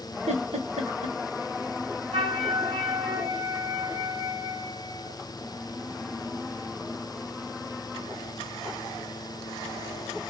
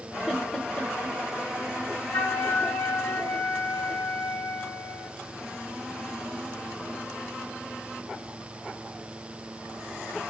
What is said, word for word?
(no speech)